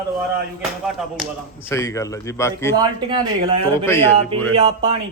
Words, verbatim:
ਦੁਬਾਰਾ ਆਜੂ ਕਿਸੇ ਨੂੰ ਘਾਟਾ ਪਊਗਾ ਤਾਂ ਸਹੀ ਗੱਲ ਹੈ ਜੀ ਬਾਕੀ ਕੁਆਲਟੀਆਂ ਦੇਖ ਲੈ ਯਾਰ ਵੀਰੇ ਆ ਵੀ ਆ ਪਾਣੀ